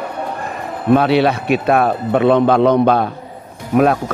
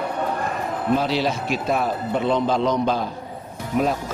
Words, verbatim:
Marilah kita berlomba-lomba melakukan